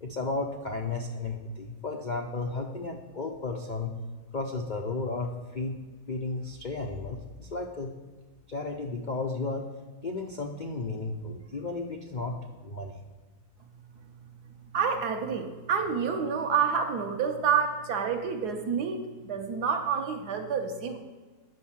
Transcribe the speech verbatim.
It's about kindness and empathy. For example, helping an old person crosses the road or feed, feeding stray animals. It's like a charity because you are giving something meaningful, even if it is not money. I agree. And you know, I have noticed that charity does need does not only help the receiver,